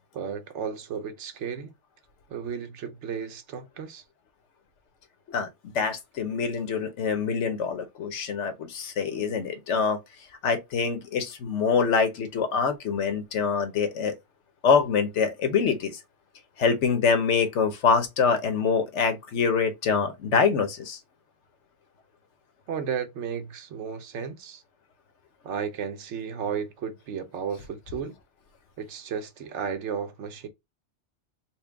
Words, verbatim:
but also a bit scary. Will it replace doctors? Uh, that's the million dollar, uh, million dollar question, I would say, isn't it? Uh, I think it's more likely to argument uh, their, uh, augment their abilities, helping them make a faster and more accurate uh, diagnosis. Oh, that makes more sense. I can see how it could be a powerful tool. It's just the idea of machine